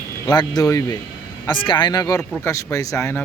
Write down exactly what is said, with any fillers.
লাগতে হইবে। আজকে আয়নাঘর প্রকাশ পাইছে। আয়না